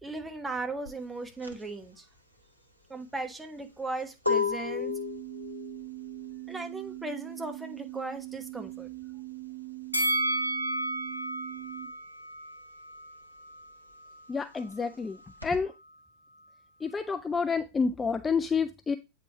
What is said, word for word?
Living narrows emotional range. Compassion requires presence, and I think presence often requires discomfort. Yeah, exactly. And if I talk about an important shift,